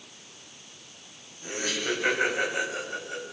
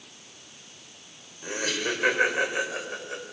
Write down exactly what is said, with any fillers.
(no speech)